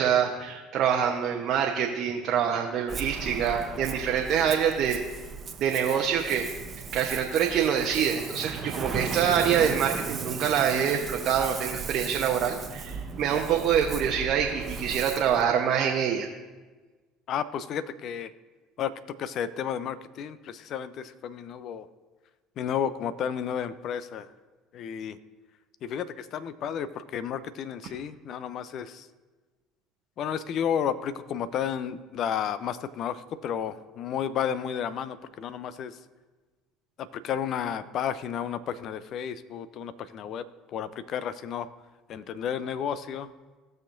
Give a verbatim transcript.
trabajando en marketing, trabajando en logística y en diferentes áreas de, de negocio que, que al final tú eres quien lo decide. Entonces yo como que esta área del marketing nunca la he explotado, no tengo experiencia laboral, me da un poco de curiosidad y, y quisiera trabajar más en ella. Ah, pues fíjate que ahora que tocas el tema de marketing, precisamente ese fue mi nuevo, mi nuevo como tal, mi nueva empresa. Y, y fíjate que está muy padre porque el marketing en sí, no nomás es, bueno, es que yo lo aplico como tal en la, más tecnológico, pero muy va de muy de la mano porque no nomás es aplicar una página, una página de Facebook, una página web por aplicarla, sino entender el negocio